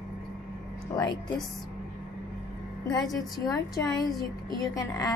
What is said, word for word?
like this. Guys, it's your choice. You, you can add